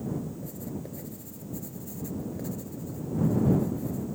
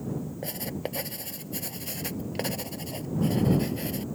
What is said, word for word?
(no speech)